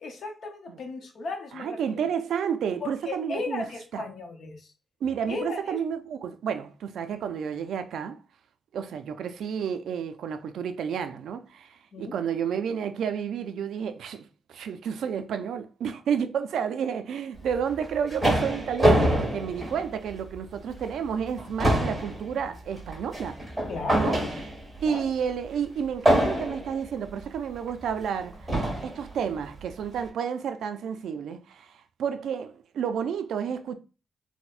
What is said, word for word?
Exactamente, peninsulares. Ay, qué interesante. Por eso que a mí me eran gusta. Españoles. Mira, a mí por eso que a mí me gusta. Bueno, tú sabes que cuando yo llegué acá, o sea, yo crecí eh, con la cultura italiana, ¿no? Y cuando yo me vine aquí a vivir, yo dije, yo soy española. Yo, o sea, dije, ¿de dónde creo yo que soy italiana? Porque me di cuenta que lo que nosotros tenemos es más la cultura española. Claro. Y, el, y, y me encanta lo que me estás diciendo, por eso es que a mí me gusta hablar estos temas que son tan, pueden ser tan sensibles, porque lo bonito es escuchar